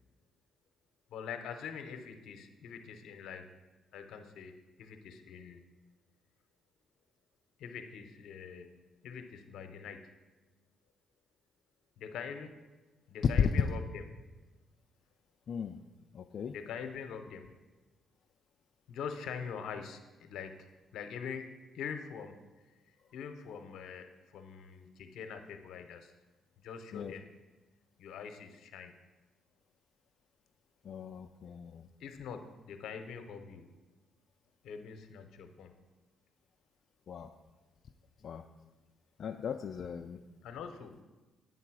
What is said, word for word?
But like assuming if it is if it is in like I can say if it is in if it is uh, if it is by the night, they can even they can even rob them. Hmm. Okay. They can even rob them. Just shine your eyes, like like even even from even from uh, from keke napep riders. Just show Yes. them your eyes is shine. Okay. If not, they can even rob you, even snatch your phone. Wow. Wow. That, that is um. And also,